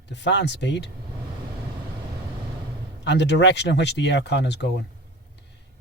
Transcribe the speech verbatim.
the fan speed, and the direction in which the aircon is going.